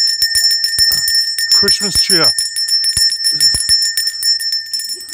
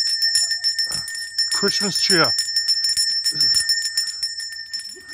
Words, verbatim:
Christmas cheer.